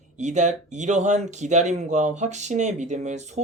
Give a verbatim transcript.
이다, 이러한 기다림과 확신의 믿음을 소